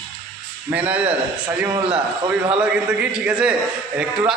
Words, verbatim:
manager সাজিমুল্লাহ খুবই ভালো কিন্তু কি, ঠিক আছে একটু